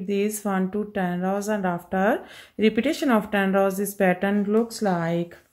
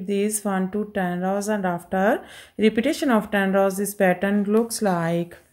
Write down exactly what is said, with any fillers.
these one to ten rows, and after repetition of ten rows this pattern looks like.